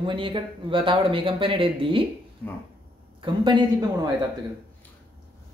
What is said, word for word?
වෙනි එක වතාවට මේ කම්පැනිට එද්දී කම්පැනි තිබ්බ මොනවයි තත්ත්වයකද?